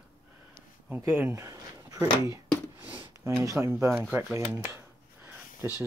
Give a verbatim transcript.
I'm getting pretty, I mean it's not even burning correctly, and this is